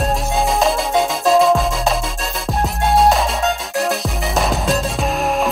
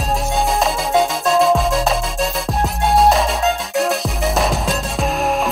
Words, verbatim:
(no speech)